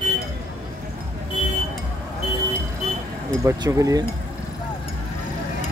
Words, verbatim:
ये बच्चों के लिए